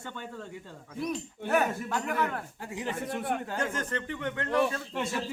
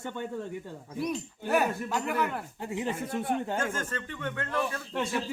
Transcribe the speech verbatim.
पाहिजे त्याला ही लक्ष सुळसुळीत आहे. Safety belt